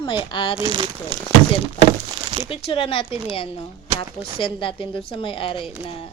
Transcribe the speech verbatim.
may-ari nito. Send pa. Pipicturean natin yan, no? Tapos send natin dun sa may-ari na